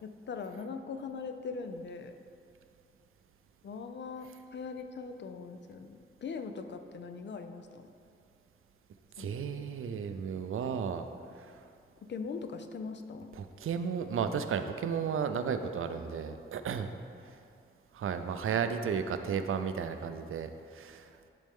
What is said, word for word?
やったらななこ離れてるんで、まあまあ部屋にちゃうと思うんですよね。ゲームとかって何がありました？ゲームはポケモンとかしてました？ポケモン、まあ確かにポケモンは長いことあるんではい、まあ流行りというか定番みたいな感じで